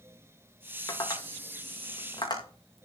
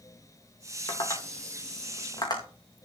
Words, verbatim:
(no speech)